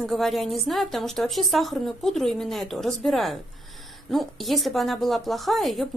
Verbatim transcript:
говоря, не знаю, потому что вообще сахарную пудру именно эту разбирают. Ну, если бы она была плохая, ее бы